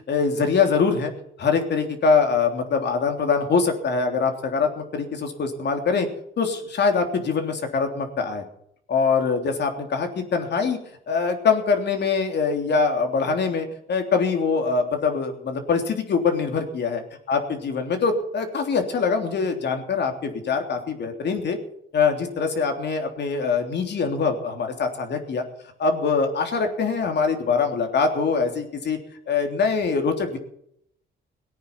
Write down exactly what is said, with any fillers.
अ, ज़रिया ज़रूर है, हर एक तरीके का अ, मतलब आदान-प्रदान हो सकता है, अगर आप सकारात्मक तरीके से उसको इस्तेमाल करें, तो श शायद आपके जीवन में सकारात्मकता आए। और जैसा आपने कहा कि तन्हाई अ, कम करने में अ, या बढ़ाने में अ, कभी वो अ, मतलब मतलब परिस्थिति के ऊपर निर्भर किया है आपके जीवन में। तो अ, काफ़ी अच्छा लगा मुझे जानकर, आपके विचार काफ़ी बेहतरीन थे। अ, जिस तरह से आपने अपने अ, निजी अनुभव हमारे साथ साझा किया। अब आशा रखते हैं हमारी दोबारा मुलाकात हो, ऐसे ही किसी अ, नए रोचक वि